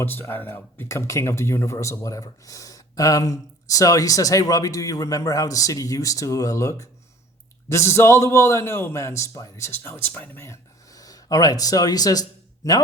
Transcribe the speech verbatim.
wants to, I don't know, become king of the universe or whatever. Um, so he says, hey, Robbie, do you remember how the city used to uh, look? This is all the world I know, man, Spider. He says, no, it's Spider-Man. All right, so he says,